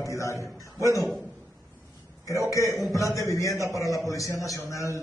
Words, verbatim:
partidario. Bueno, creo que un plan de vivienda para la Policía Nacional